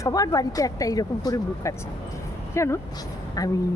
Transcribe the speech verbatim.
সবার বাড়িতে একটা এইরকম করে মুখ আছে জানো। আমি